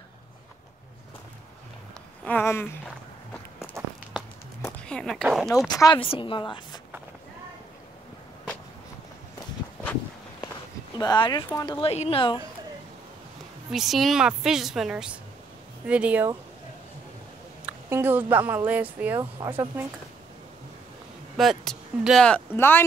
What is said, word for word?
Um, and I got no privacy in my life. But I just wanted to let you know, if you've seen my fidget spinners video, I think it was about my last video or something, but the lime